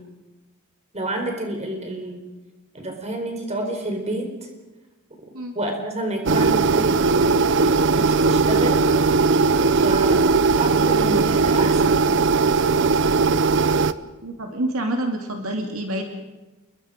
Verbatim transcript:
لو عندِك ال ال ال الرفاهية إن أنتِ تقعدي في البيت إمم. وقت مثلًا ما يكون عندِك break مش تشتغلي، فأعتقد إن دي هتبقى أحسن. طب أنتِ عامةً بتفضّلي إيه بعيد